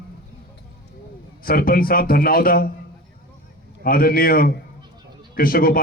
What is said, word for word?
सरपंच साहब धन्यवाद आदरणीय कृष्ण गोपाल